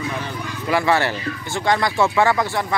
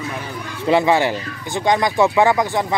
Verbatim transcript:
Sebulan Farel. Kesukaan Mas Kobar apa kesukaan Farel?